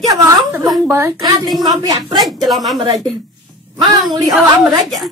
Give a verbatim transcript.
Dạ bóng. Tụi mong bởi. À, tình mong bị ạp rách cho làm ảm rách. Mà, lý ô ảm rách.